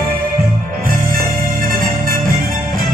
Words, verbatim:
(no speech)